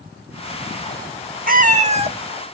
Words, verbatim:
(no speech)